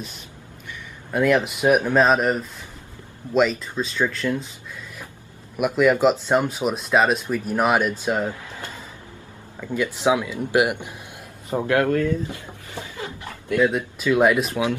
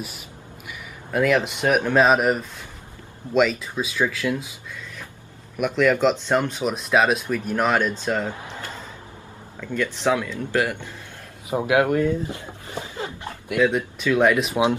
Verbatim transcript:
only have a certain amount of weight restrictions. Luckily I've got some sort of status with United, so I can get some in, but so I'll go with, they're the two latest ones.